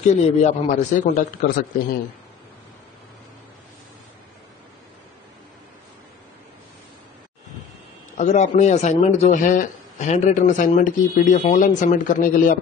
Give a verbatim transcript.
के लिए भी आप हमारे से कांटेक्ट कर सकते हैं। अगर आपने असाइनमेंट जो है हैंड रिटन असाइनमेंट की पीडीएफ ऑनलाइन सबमिट करने के लिए